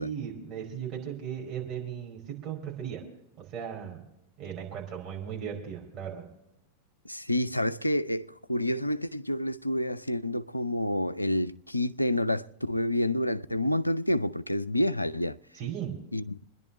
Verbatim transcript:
Sí, eh, sí, yo cacho que es de mi sitcom preferida. O sea, eh, la encuentro muy, muy divertida, la verdad. Sí, sabes que curiosamente sí, yo le estuve haciendo como el quite, no la estuve viendo durante un montón de tiempo porque es vieja ya. Sí, Y,